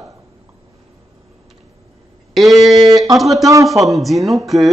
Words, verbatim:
Et entre-temps, il faut me dire nous que